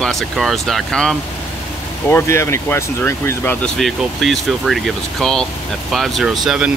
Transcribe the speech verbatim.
classic cars dot com. Or if you have any questions or inquiries about this vehicle, please feel free to give us a call at five oh seven,